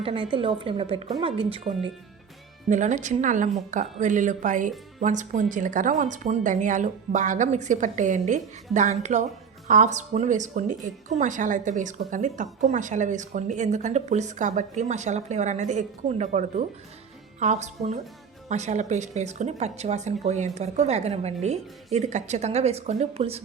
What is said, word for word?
మంటను అయితే లో ఫ్లేమ్లో పెట్టుకొని మగ్గించుకోండి. ఇందులోనే చిన్న అల్లం ముక్క, వెల్లుల్లిపాయ, వన్ స్పూన్ జీలకర్ర, వన్ స్పూన్ ధనియాలు బాగా మిక్సీ పట్టేయండి. దాంట్లో హాఫ్ స్పూన్ వేసుకోండి. ఎక్కువ మసాలా అయితే వేసుకోకండి, తక్కువ మసాలా వేసుకోండి. ఎందుకంటే పులుసు కాబట్టి మసాలా ఫ్లేవర్ అనేది ఎక్కువ ఉండకూడదు. హాఫ్ స్పూన్ మసాలా పేస్ట్ వేసుకొని పచ్చివాసన పోయేంత వరకు వేగనివ్వండి. ఇది ఖచ్చితంగా వేసుకోండి. పులుసు